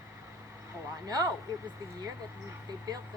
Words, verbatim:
Well, I know. It was the year that we, they built the